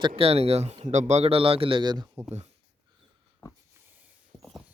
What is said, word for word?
ਚੱਕਿਆ ਨਹੀਂ ਗਾ, ਡੱਬਾ ਕਿਹੜਾ ਲਾ ਕੇ ਲੈ ਗਿਆ ਉਹ ਪਿਆ।